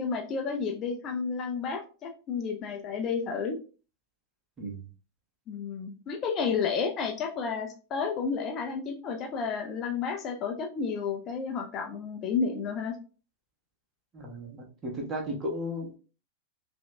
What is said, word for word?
Nhưng mà chưa có dịp đi thăm Lăng Bác, chắc dịp này phải đi thử. Ừ. Ừ. Mấy cái ngày lễ này chắc là sắp tới cũng lễ hai tháng chín rồi, chắc là Lăng Bác sẽ tổ chức nhiều cái hoạt động kỷ niệm rồi ha. À, thì thực ra thì cũng